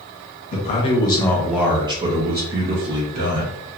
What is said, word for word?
The patio was not large, but it was beautifully done.